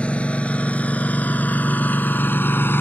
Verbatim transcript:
(no speech)